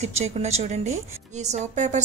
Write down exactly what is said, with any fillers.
Skip చేయకుండా చూడండి. ఈ సోప్ పేపర్స్